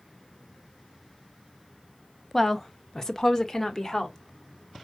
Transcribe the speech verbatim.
Well, I suppose it cannot be helped.